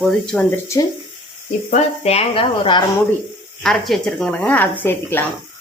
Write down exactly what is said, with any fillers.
கொதிச்சு வந்துருச்சு. இப்போ தேங்காய் ஒரு அரை மூடி அரைச்சி வச்சுருக்குங்க, அது சேர்த்திக்கலாம்.